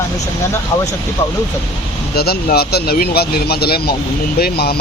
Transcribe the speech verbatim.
अनुषंगानं आवश्यक ती पावलं उचलतो. दादा, आता नवीन वाद निर्माण झालाय मुंबई महा